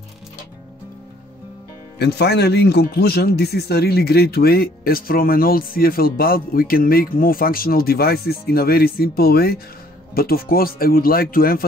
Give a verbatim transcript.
And finally, in conclusion, this is a really great way, as from an old C F L bulb we can make more functional devices in a very simple way, but of course I would like to emphasize